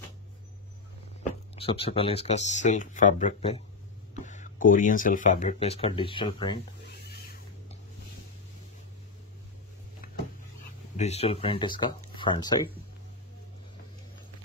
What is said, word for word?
सबसे पहले इसका सिल्क फैब्रिक पे, कोरियन सिल्क फैब्रिक पे इसका डिजिटल प्रिंट, डिजिटल प्रिंट इसका फ्रंट साइड,